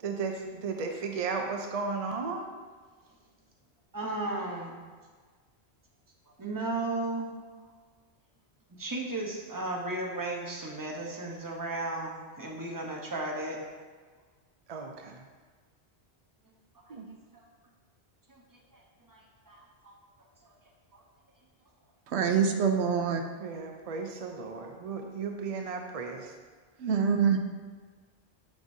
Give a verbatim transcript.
Did they did they figure out what's going on? Um, no. She just uh, rearranged some medicines around, and we're gonna try that. Oh, okay. Praise the Lord. Yeah, praise the Lord. We'll, you'll be in our prayers. Mm-hmm.